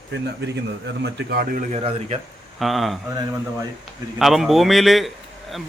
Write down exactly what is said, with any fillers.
പിന്നെ വിരിക്കുന്നത്, അത് മറ്റു കാടുകൾ കയറാതിരിക്കാൻ അതിനനുബന്ധമായി. അപ്പം ഭൂമിയിൽ